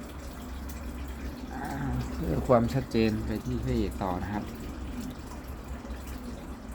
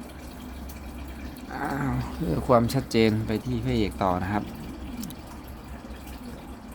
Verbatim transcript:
เพื่อความชัดเจนไปที่พระเอกต่อนะครับ